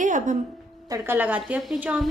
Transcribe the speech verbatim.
अब हम तड़का लगाते हैं अपनी चाउमीन।